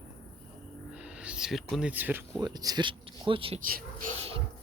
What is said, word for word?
Цвіркуни цвірку... цвіркочуть.